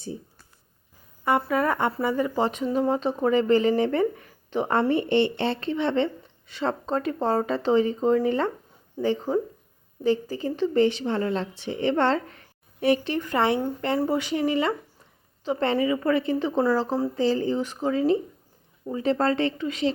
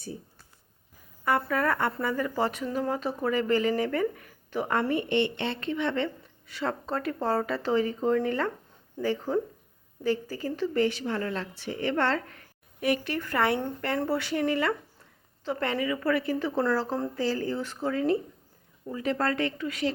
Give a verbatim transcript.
আপনারা আপনাদের পছন্দ মতো করে বেলে নেবেন। তো আমি এই একইভাবে সবকটি পরোটা তৈরি করে নিলাম। দেখুন, দেখতে কিন্তু বেশ ভালো লাগছে। এবার একটি ফ্রাইং প্যান বসিয়ে নিলাম। তো প্যানের উপরে কিন্তু কোনো রকম তেল ইউজ করিনি, উল্টে পাল্টে একটু সেক